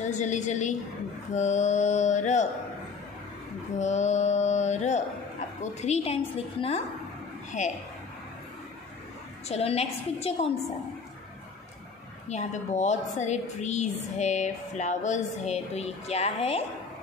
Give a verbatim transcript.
जल्दी जल्दी घर घर आपको थ्री टाइम्स लिखना है। चलो नेक्स्ट पिक्चर कौन सा? यहाँ पे बहुत सारे ट्रीज़ है, फ्लावर्स है, तो ये क्या है?